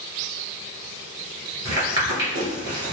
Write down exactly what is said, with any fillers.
(no speech)